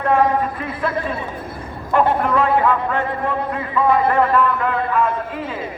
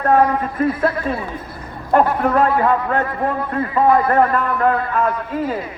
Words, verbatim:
Down into two sections. Off to the right you have reds one through five. They are now known as Enid.